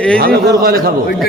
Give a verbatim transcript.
এই যে গরু পালে খাবো।